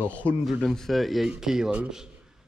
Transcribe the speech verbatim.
one hundred thirty-eight kilos.